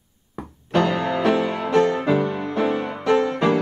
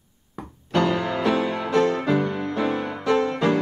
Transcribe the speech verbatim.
(no speech)